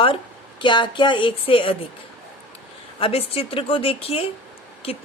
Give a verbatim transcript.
और क्या क्या एक से अधिक। अब इस चित्र को देखिए।